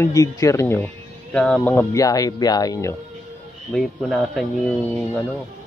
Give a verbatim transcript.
Yung jigsaw nyo sa mga biyahe-biyahe nyo, may punasan yung ano,